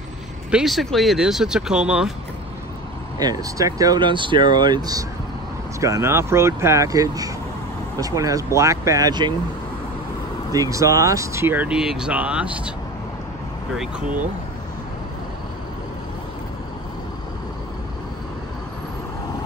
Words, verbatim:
Basically, it is a Tacoma, and it's decked out on steroids. It's got an off-road package. This one has black badging. The exhaust, T R D exhaust, very cool.